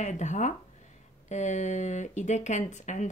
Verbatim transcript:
بعدها إذا كانت عندك